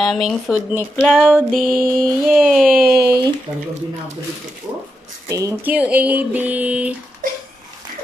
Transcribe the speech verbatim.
Daming food ni Cloudy. Yay! Thank you, A D.